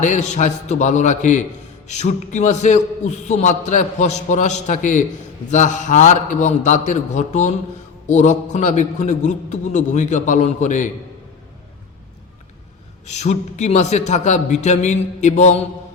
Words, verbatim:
এর স্বাস্থ্য ভালো রাখে। শুটকি মাছে উচ্চ মাত্রায় ফসফরাস থাকে, যা হাড় এবং দাঁতের গঠন ও রক্ষণাবেক্ষণে গুরুত্বপূর্ণ ভূমিকা পালন করে। শুটকি মাছে থাকা ভিটামিন এবং